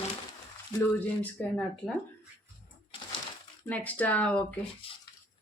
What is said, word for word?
Blue జీన్స్కైనా అట్లా. Next okay